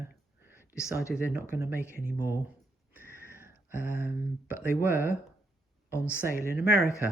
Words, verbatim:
decided they're not going to make any more. Um, but they were on sale in America.